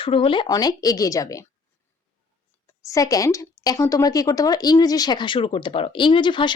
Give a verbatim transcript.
শুরু হলে অনেক এগিয়ে যাবে। সেকেন্ড, এখন তোমরা কি করতে পারো, ইংরেজি শেখা শুরু করতে পারো। ইংরেজি ভাষা